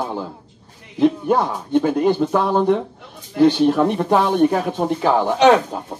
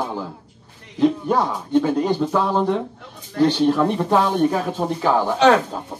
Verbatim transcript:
Je, ja, je bent de eerst betalende. Dus je gaat niet betalen, je krijgt het van die kale. Uh,